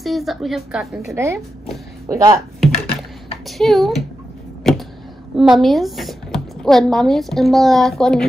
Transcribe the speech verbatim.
these that we have gotten today. We got two mummies, red mummies, and black ones